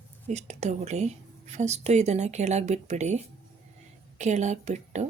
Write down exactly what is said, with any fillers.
ಇಷ್ಟು ತಗೊಳ್ಳಿ. ಫಸ್ಟು ಇದನ್ನು ಕೆಳಗೆ ಬಿಟ್ಬಿಡಿ. ಕೆಳಗೆ ಬಿಟ್ಟು